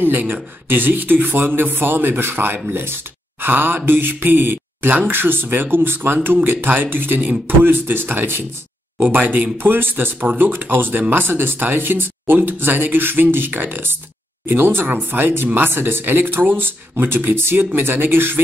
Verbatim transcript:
Wellenlänge, die sich durch folgende Formel beschreiben lässt. H durch P, Planck'sches Wirkungsquantum geteilt durch den Impuls des Teilchens, wobei der Impuls das Produkt aus der Masse des Teilchens und seiner Geschwindigkeit ist. In unserem Fall die Masse des Elektrons multipliziert mit seiner Geschwindigkeit.